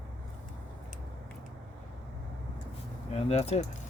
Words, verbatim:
And that's it.